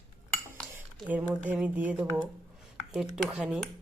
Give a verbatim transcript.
এর মধ্যে আমি দিয়ে দেবো একটুখানি